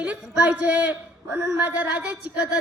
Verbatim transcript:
केलीच पाहिजे, म्हणून माझ्या राजाची कदर